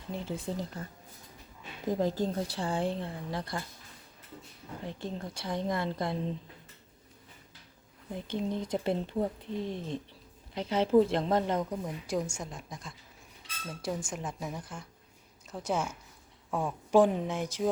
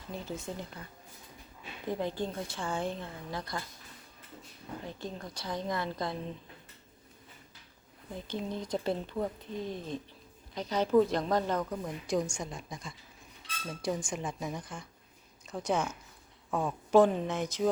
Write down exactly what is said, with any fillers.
นี่ดูสินะคะที่ไบกิ้งเขาใช้งานนะคะไบกิ้งเขาใช้งานกันไบกิ้งนี่จะเป็นพวกที่คล้ายๆพูดอย่างบ้านเราก็เหมือนโจรสลัดนะคะเหมือนโจรสลัดนะนะคะเขาจะออกปล้นในช่วง